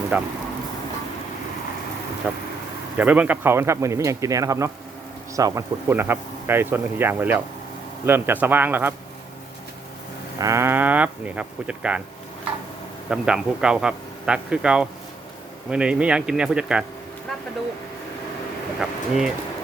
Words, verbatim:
ดำครับเดี๋ยวไปเบิ่งกับเขากันครับมื้อนี้ไม่ยังกินแน่นะครับเนาะเสามันฝุ่นๆนะครับไก่ส่วนหนึ่งย่างไว้แล้วเริ่มจะสว่างแล้วครับครับนี่ครับผู้จัดการดำๆผู้เก่าครับตักคือเก่ามื้อนี้ไม่ยังกินแน่ผู้จัดการลาบปลาดุกครับนี่